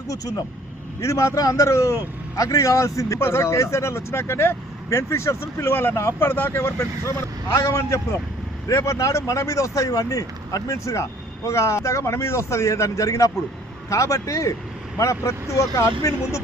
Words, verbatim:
కూర్చుందాం. ఇది మాత్రం అందరూ అగ్రి కావాల్సింది. కేసీఆర్ వచ్చినాకనే బెనిఫిషియర్స్ పిలవాలన్న, అప్పటిదాకా ఎవరు బెనిఫిషియర్ మనం ఆగమని చెప్తాం. రేపటి నాడు మన మీద వస్తాయి ఇవన్నీ అడ్మిన్స్గా, ఒక మన మీద వస్తుంది ఏదైనా జరిగినప్పుడు. కాబట్టి మన ప్రతి ఒక్క అడ్మిన్ ముందు